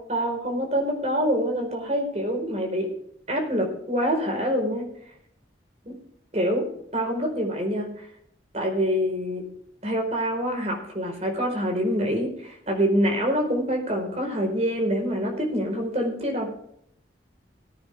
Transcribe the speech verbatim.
Tao không có tới lúc đó luôn á, nên tao thấy kiểu mày bị áp lực quá thể luôn á. Kiểu tao không thích như vậy nha. Tại vì theo tao á, học là phải có thời điểm nghỉ. Tại vì não nó cũng phải cần có thời gian để mà nó tiếp nhận thông tin chứ đâu.